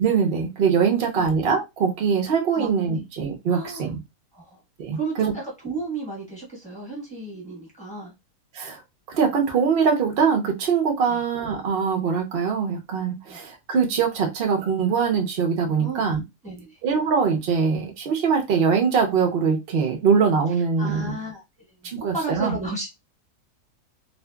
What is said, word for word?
네네네. 근데 여행자가 아니라 거기에 살고 막 있는 이제 유학생. 어 네. 그러면 좀 그 약간 도움이 많이 되셨겠어요, 현지인이니까. 근데 약간 도움이라기보다 그 친구가 네. 아 뭐랄까요? 약간 네. 그 지역 자체가 공부하는 지역이다 어 보니까 네네네. 일부러 이제 심심할 때 여행자 구역으로 이렇게 놀러 나오는 아 네네네. 친구였어요. 숙박을 새러 나오신